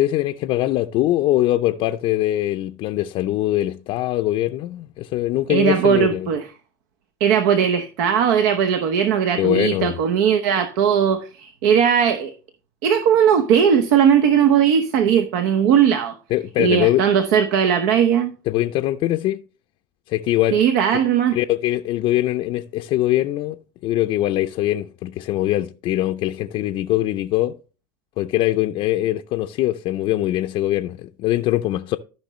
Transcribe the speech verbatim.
¿Ese tenés que pagarla tú o iba por parte del plan de salud del Estado, del gobierno? Eso nunca llegué a Era saber. por, por- era por el Estado, era por el gobierno Qué gratuita, bueno. comida, todo. Era, era como un hotel, solamente que no podíais salir para ningún lado. Te- Y Espérate, ¿puedo, estando cerca de la playa, te puedo interrumpir así? Sé que igual sí, dale nomás. creo que el gobierno, en en es- ese gobierno, yo creo que igual la hizo bien porque se movió al tiro, aunque la gente criticó, criticó, porque era algo in- eh, eh, desconocido, se movió muy bien ese gobierno. No te interrumpo más. So-